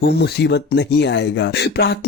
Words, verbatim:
वो मुसीबत नहीं आएगा। प्रार्थना